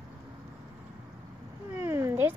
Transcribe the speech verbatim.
Hmm, there's